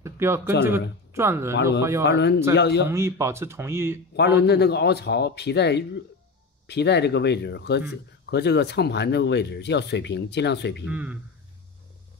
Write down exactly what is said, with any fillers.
不要跟这个转轮的话要滑轮要同一保持同一滑轮的那个凹槽皮带皮带这个位置和、嗯、和这个舱盘这个位置要水平，尽量水平。嗯。